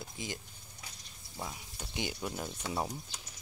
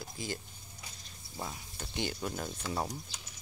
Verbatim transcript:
ตะเกียบบ่ตะเกียบก็เนื้อสนม